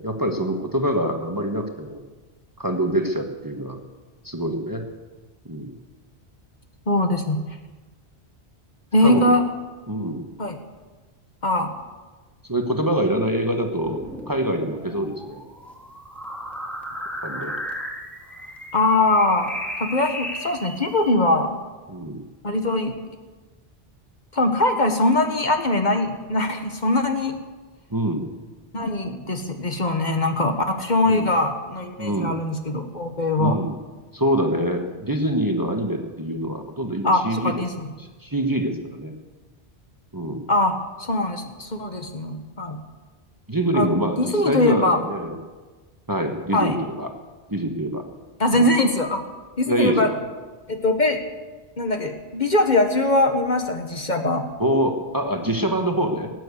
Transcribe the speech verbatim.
やっぱりその言葉があまりなくても感動できちゃうっていうのはすごいよね。うん、そうですね。映画、うん、はい。ああ。そういう言葉がいらない映画だと海外に負けそうですね。ああ、かぐや姫、そうですね。ジブリは割と、うん、多分海外そんなにアニメない、ない、そんなにないですでしょうね。なんかアクション映画のイメージがあるんですけど、欧米は、うん。そうだね。ディズニーのアニメっていうのはほとんど今 シージー です。シージー ですからね。うん、ああ、そうなんです。そうですね。はい、ジブリもまあ、ディズニーといえば、はい、ディズニーとか、ディズニーといえば。あ、全然いいですよ。あ、ディズニーといえば、えっと、べ、なんだっけ、美女と野獣は見ましたね、実写版。おお、あ、実写版の方ね。